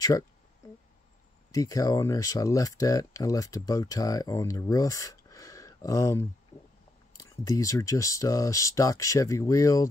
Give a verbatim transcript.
truck decal on there, so I left that. I left the bow tie on the roof. Um, these are just uh, stock Chevy wheels.